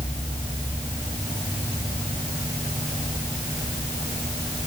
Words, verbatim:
(no speech)